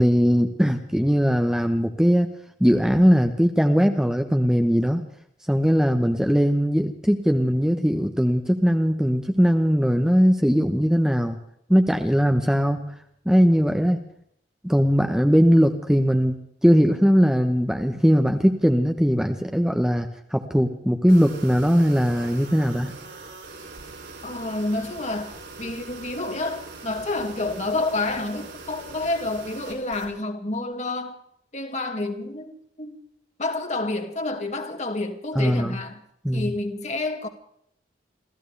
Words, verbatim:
thì kiểu như là làm một cái dự án là cái trang web hoặc là cái phần mềm gì đó, xong cái là mình sẽ lên giới- thuyết trình, mình giới thiệu từng chức năng từng chức năng rồi nó sử dụng như thế nào, nó chạy là làm sao đấy, như vậy đấy. Còn bạn bên luật thì mình chưa hiểu lắm, là bạn khi mà bạn thuyết trình đó thì bạn sẽ gọi là học thuộc một cái luật nào đó hay là như thế nào ta? Ờ, nói chung là ví ví dụ nhá, nó chắc là kiểu nó rộng quá nó không có hết được. Ví dụ như là mình học môn ờ, liên quan đến bắt giữ tàu biển, pháp luật về bắt giữ tàu biển quốc tế chẳng Ờ, hạn, ừ, thì mình sẽ có